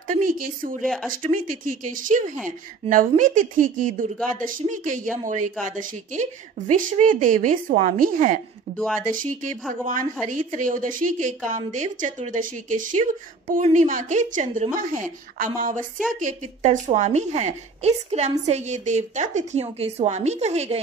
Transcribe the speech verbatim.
सप्तमी के सूर्य, अष्टमी तिथि के शिव हैं, नवमी तिथि की दुर्गा, दशमी के यम और एकादशी के विश्वे देवे स्वामी हैं, द्वादशी के भगवान हरि, त्रयोदशी के कामदेव, चतुर्दशी के शिव, पूर्णिमा के चंद्रमा हैं, अमावस्या के पितर स्वामी हैं। इस क्रम से ये देवता तिथियों के स्वामी कहे गए।